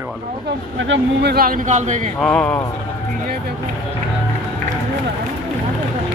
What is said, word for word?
अच्छा मुंह में साग निकाल देंगे। हाँ ये देखो